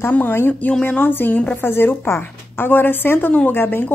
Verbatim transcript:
tamanho e um menorzinho para fazer o par. Agora, senta num lugar bem